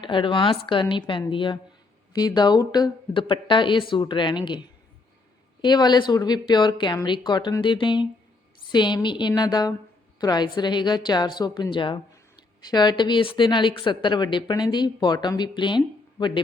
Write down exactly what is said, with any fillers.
Advance ਕਰਨੀ ਪੈਂਦੀ ਆ। ਵਿਦਆਊਟ ਦੁਪੱਟਾ ਇਹ ਸੂਟ ਰਹਿਣਗੇ। ਇਹ ਵਾਲੇ ਸੂਟ ਵੀ ਪਿਓਰ ਕੈਮਰਿਕ ਕਾਟਨ ਦੇ ਨੇ। ਸੇਮ ਹੀ ਇਹਨਾਂ ਦਾ ਪ੍ਰਾਈਸ ਰਹੇਗਾ ਚਾਰ ਸੌ ਪੰਜਾਹ। ਸ਼ਰਟ ਵੀ ਇਸ ਦੇ ਨਾਲ ਇੱਕ ਸੱਤਰ ਵੱਡੇ ਪਣੇ ਦੀ, ਬੋਟਮ ਵੀ ਪਲੇਨ ਵੱਡੇ